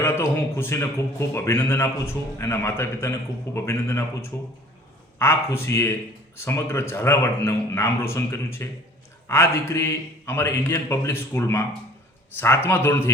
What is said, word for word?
પહેલાં તો હું ખુશીને ખૂબ ખૂબ અભિનંદન આપું છું, એના માતા પિતાને ખૂબ ખૂબ અભિનંદન આપું છું. આ ખુશીએ સમગ્ર ઝાલાવાડનું નામ રોશન કર્યું છે. આ દીકરી અમારી ઇન્ડિયન પબ્લિક સ્કૂલમાં સાતમા ધોરણથી